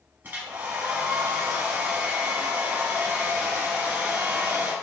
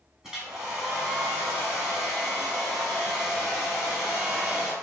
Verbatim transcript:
(no speech)